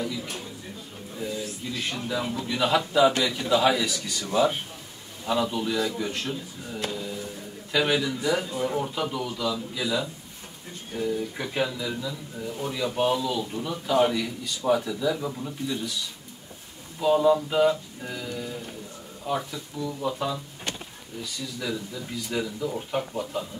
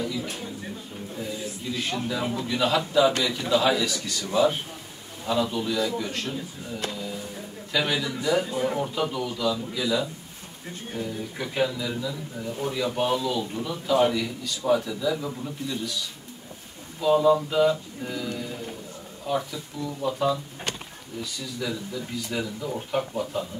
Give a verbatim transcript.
İlk e, girişinden bugüne, hatta belki daha eskisi var. Anadolu'ya göçün e, temelinde Orta Doğu'dan gelen e, kökenlerinin e, oraya bağlı olduğunu tarih ispat eder ve bunu biliriz. Bu alanda e, artık bu vatan e, sizlerin de bizlerin de ortak vatanı.